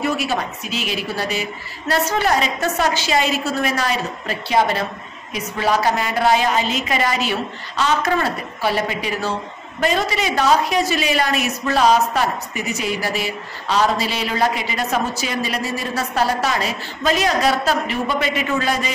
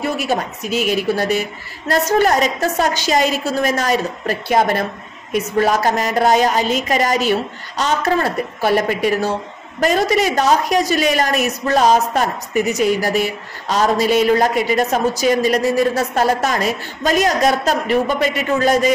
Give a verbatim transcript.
ഔദ്യോഗികമായി സ്ഥിരീകരിക്കുന്നത്. നസ്രുള്ള രക്തസാക്ഷിയായിരിക്കുന്നുവെന്നായിരുന്നു പ്രഖ്യാപനം. ഹിസ്ബുള്ള കമാൻഡറായ അലി കരാരിയും ആക്രമണത്തിൽ കൊല്ലപ്പെട്ടിരുന്നു. ബെയ്റൂത്തിലെ ദാഹിയ ജില്ലയിലാണ് ഹിസ്ബുള്ള ആസ്ഥാനം സ്ഥിതി ചെയ്യുന്നത്. ആറു നിലയിലുള്ള കെട്ടിട സമുച്ചയം നിലനിന്നിരുന്ന സ്ഥലത്താണ് വലിയ ഗർത്തം രൂപപ്പെട്ടിട്ടുള്ളത്